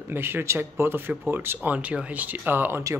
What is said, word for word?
make sure to check both of your ports onto your H D, uh, onto your